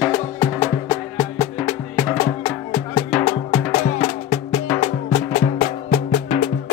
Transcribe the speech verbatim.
(no speech)